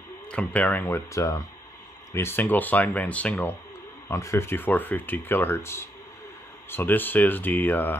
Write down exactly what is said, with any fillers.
comparing with uh, the single sideband signal on fifty-four fifty kilohertz. So this is the uh,